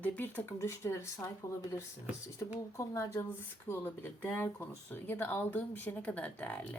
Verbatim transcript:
de bir takım düşüncelere sahip olabilirsiniz. İşte bu konular canınızı sıkıyor olabilir. Değer konusu ya da aldığım bir şey ne kadar değerli.